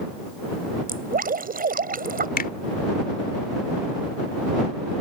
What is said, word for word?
(no speech)